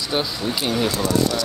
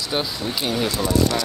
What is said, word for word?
stuff. We came here for like five